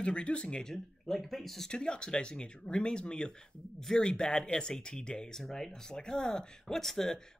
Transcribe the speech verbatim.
The reducing agent, like bases to the oxidizing agent, reminds me of very bad S A T days, right? I was like, ah, what's the